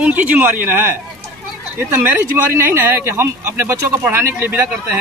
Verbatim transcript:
उनकी जिम्मेवारी ना है, ये तो मेरी जिम्मेवारी नहीं ना है कि हम अपने बच्चों को पढ़ाने के लिए विदा करते हैं।